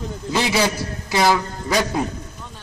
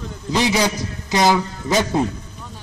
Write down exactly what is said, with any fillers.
We get care Western.